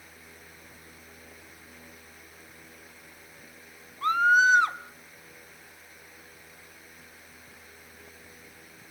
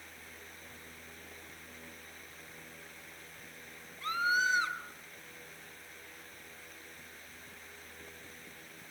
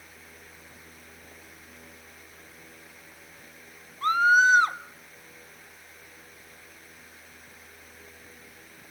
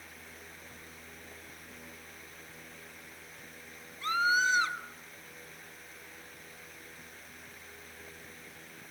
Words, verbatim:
(no speech)